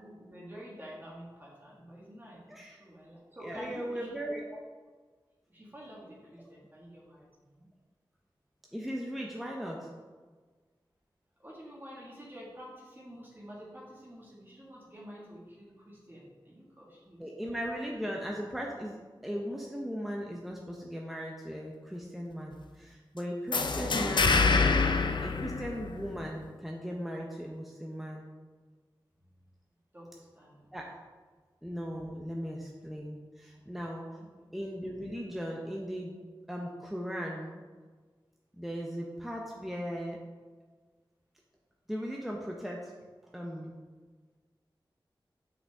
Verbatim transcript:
It's a very dynamic pattern, but it's nice. It's cool. I like. So So can yeah, you, we're if you very. if you fall in love with a Christian, can you get married to him? If he's rich, why not? What do you mean? Why not? You said you're a practicing Muslim. As a practicing Muslim, you shouldn't want to get married to a Chri- Christian. Are you confused? In my religion, as a part is a Muslim woman is not supposed to get married to a Christian man, but a Christian man, a Christian woman can get married to a Muslim man. Double standard. That no, let me explain. Now, in the religion, in the um, Quran, there is a part where the religion protects um,